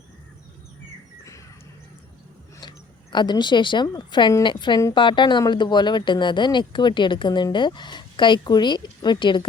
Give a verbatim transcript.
അതിനുശേഷം front front പാർട്ടാണ് നമ്മൾ ഇതുപോലെ വെട്ടുന്നത്. നെക്ക് വെട്ടിയെടുക്കുന്നുണ്ട്, കൈക്കുഴി വെട്ടിയെടുക്കുക.